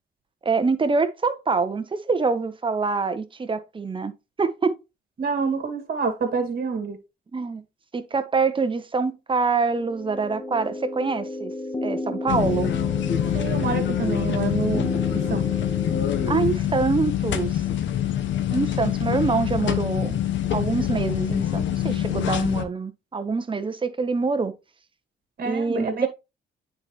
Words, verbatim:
É, no interior de São Paulo. Não sei se você já ouviu falar Itirapina. Não, nunca ouvi falar. Fica perto de onde? Fica perto de São Carlos, Araraquara. Você conhece, é, São Paulo? Sim, eu moro aqui também. Eu moro no em Santos. Ah, em Santos. Em Santos. Meu irmão já morou alguns meses em Santos. Não sei se chegou a dar um ano. Alguns meses eu sei que ele morou. É, E, é mas bem.